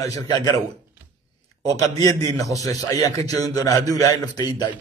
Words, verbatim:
shirka Garowe oo qadiyadiina khosayso ayaan ka jeedin doonaa haduu Ilaahay nafta ii daayo